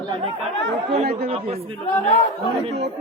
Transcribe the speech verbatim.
आपस में लोगों ने